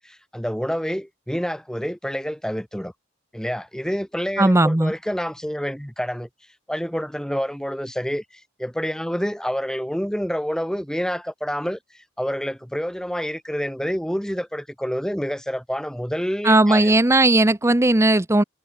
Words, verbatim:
அந்த உணவை வீணாக்குவதை பிள்ளைகள் தவிர்த்துவிடும். இல்லையா? இது பிள்ளைகளை ஆமாமா. பொறுத்தவரைக்கும் நாம் செய்ய வேண்டிய கடமை. பள்ளிக்கூடத்திலிருந்து வரும்பொழுதும் சரி, எப்படியாவது அவர்கள் உண்கின்ற உணவு வீணாக்கப்படாமல் அவர்களுக்கு பிரயோஜனமாய் இருக்கிறது என்பதை ஊர்ஜிதப்படுத்திக் கொள்வது மிக சிறப்பான முதல் ஆமா. காரியம். ஏன்னா, எனக்கு வந்து என்ன தோணும்